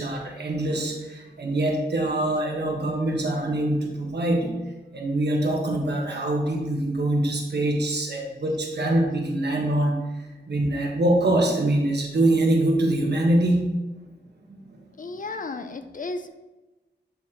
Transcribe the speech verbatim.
are endless, and yet uh, you know governments are unable to provide. And we are talking about how deep we can go into space and which planet we can land on. I mean, at what cost? I mean, is it doing any good to the humanity? Yeah, it is